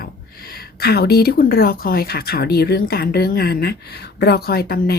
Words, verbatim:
ข่าวดีที่คุณรอคอยค่ะข่าวดีเรื่องการเรื่องงานนะรอคอยตำแหน่ง